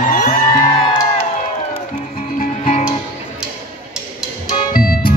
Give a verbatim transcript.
(no speech)